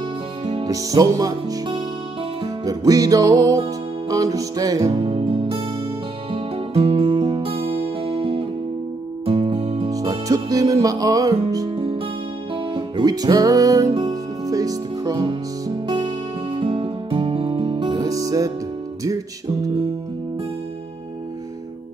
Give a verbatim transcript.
There's so much that we don't understand. So I took them in my arms, and we turned to face the cross. And I said, dear children,